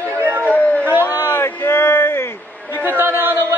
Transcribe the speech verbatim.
Hi, Carrie. You put that on the way.